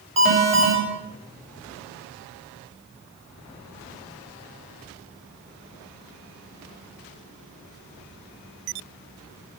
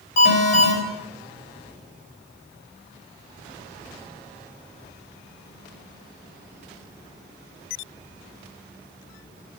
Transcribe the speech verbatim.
(no speech)